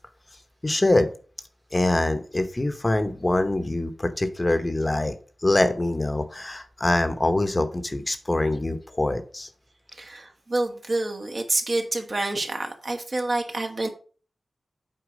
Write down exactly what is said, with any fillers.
You should. And if you find one you particularly like, let me know. I'm always open to exploring new poets. Will do. It's good to branch out. I feel like I've been